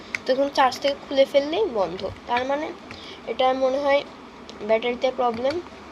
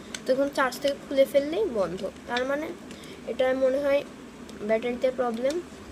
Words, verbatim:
তখন চার্জ থেকে খুলে ফেললেই বন্ধ। তার মানে এটা মনে হয় ব্যাটারিতে প্রবলেম।